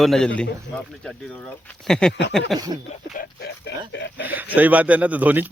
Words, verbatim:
ना जल्दी अपनी चड्डी दौड़ाओ सही बात है ना। तो धोनी